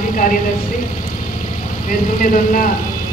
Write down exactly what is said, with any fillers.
కార్యదర్శి, వేదిక మీద ఉన్న